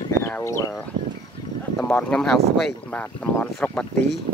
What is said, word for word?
hào tầm mòn nhóm hào phơi mà tầm mòn sọc bát tí